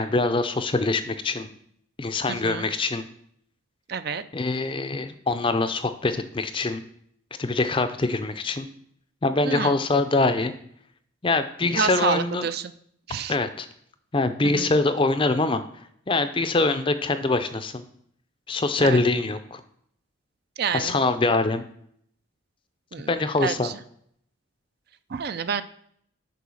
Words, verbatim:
Yani biraz daha sosyalleşmek için, Hı insan hı. görmek için, Evet. eee, onlarla sohbet etmek için, işte bir rekabete girmek için. Ya bence halı Hımm. saha daha iyi. Ya Daha bilgisayar sağlıklı oyunu, diyorsun. evet. Yani Hı hı. bilgisayarda oynarım ama yani bilgisayar oyununda kendi başınasın. Evet. Sosyalliğin yok. Ha, Yani. sanal bir alem. Hımm. Bence halı Evet. saha. Yani ben